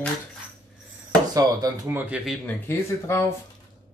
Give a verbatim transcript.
Gut. So, dann tun wir geriebenen Käse drauf.